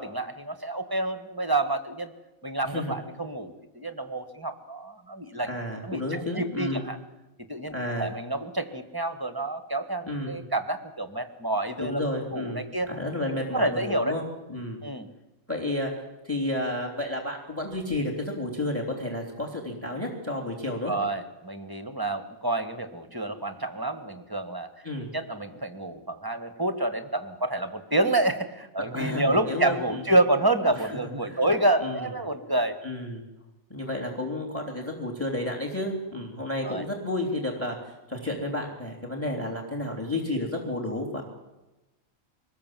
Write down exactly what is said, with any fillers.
tỉnh lại thì nó sẽ ô kê hơn. Bây giờ mà tự nhiên mình làm ngược lại, mình không ngủ thì tự nhiên đồng hồ sinh học nó nó bị lệch, À, nó bị cũng đúng chệch chứ. nhịp đi chẳng Ừm. hạn, thì tự nhiên cơ thể À. mình nó cũng chệch nhịp theo, rồi nó kéo theo những cái Ừm. cảm giác như kiểu mệt mỏi rồi Đúng là rồi, buồn ngủ này ừm, kia, rất là thì mệt cũng có mỏi, thể dễ buồn ngủ, hiểu đúng đấy. không? Ừm. Ừm. Vậy, à, thì, à, vậy là bạn cũng vẫn duy trì được cái giấc ngủ trưa để có thể là có sự tỉnh táo nhất cho buổi chiều, đúng không? Rồi, mình thì lúc nào cũng coi cái việc ngủ trưa nó quan trọng lắm. Mình thường là ít Ừm. nhất là mình cũng phải ngủ khoảng hai mươi phút cho đến tầm có thể là một tiếng đấy, bởi vì nhiều Một lúc tiếng thèm luôn, ngủ ừm. trưa còn hơn cả buổi ngủ buổi tối cơ, thế Ừm, mới buồn cười. ừm, như vậy là cũng có được cái giấc ngủ trưa đầy đặn đấy chứ. Ừm, hôm nay Rồi. cũng rất vui khi được, à, trò chuyện với bạn về cái vấn đề là làm thế nào để duy trì được giấc ngủ đủ và